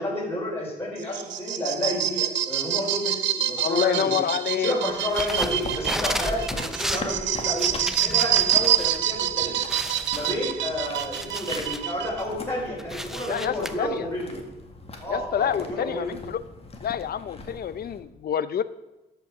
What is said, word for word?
هذه الضروره الاسباني عشر سنين اللي قبلها يبيع هم دول مش الله ينور عليك مشروع يعني بس يا اسطى لا والثاني ما بين كلوب لا يا عم والثاني ما بين جوارديولا